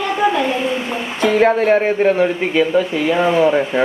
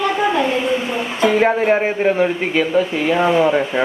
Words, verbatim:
ചീലാതിലറിയത്തില്ല, നിർത്തിക്ക് എന്തോ ചെയ്യണമെന്ന് പറയാം.